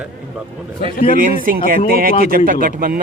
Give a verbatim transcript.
इन बातों को बीरेंद्र सिंह कहते हैं कि जब तक गठबंधन